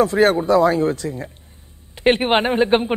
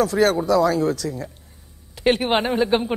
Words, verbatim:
ஃப்ரீயா கொடுத்தா வாங்கி வச்சுங்க. தெளிவான விளக்கம்.